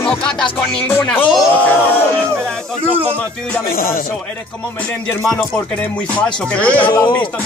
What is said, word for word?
No catas con ninguna. Oh. Espera de tonto como tú, ya me canso. Eres como Melendi, hermano, porque eres muy falso. Que nunca lo has visto.